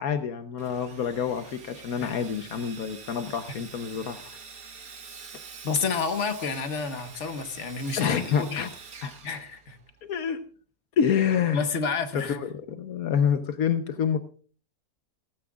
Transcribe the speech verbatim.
عادي يا عم، انا هفضل اجوع فيك عشان انا عادي مش عامل دايت، انا براحتي انت مش براحتك. بس انا هقوم اكل يعني عادي، انا هكسرهم بس يعني مش هحرق قوي فاهم. بس بعافر. تخين تخين.